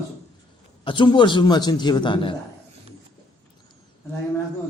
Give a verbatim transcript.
အကျုံပေါ်စုမှချင်းသေးပါနဲ့